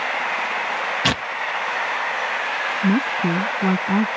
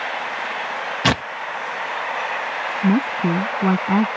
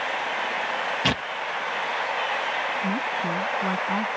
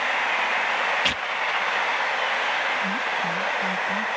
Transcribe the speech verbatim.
Moscow was also